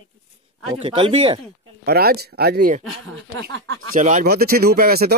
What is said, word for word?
Okay, कल भी है और आज आज नहीं है। चलो आज बहुत अच्छी धूप है वैसे तो।